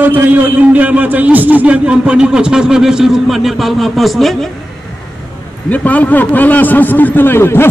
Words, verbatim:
चाहिँ यो इन्डियामा चाहिँ इस्ट इन्डिया कम्पनीको छद्मवेशी रूपमा नेपालमा पस्ने नेपालको कला संस्कृतिलाई